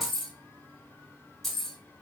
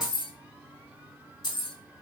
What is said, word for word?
(no speech)